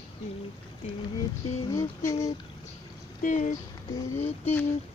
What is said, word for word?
do do do do do do do do.